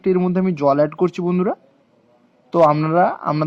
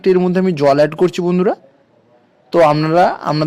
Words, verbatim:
এর মধ্যে আমি জল অ্যাড করছি বন্ধুরা। তো আপনারা আমরা